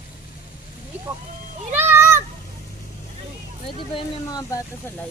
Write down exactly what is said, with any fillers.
Pwede ba yung may mga bata sa live?